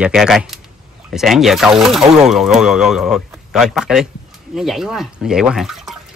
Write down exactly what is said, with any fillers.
Giờ kìa cây. Rồi sáng giờ câu ôi ôi ôi ôi ôi ôi rồi bắt cái đi. Nó dậy quá. Nó dậy quá hả?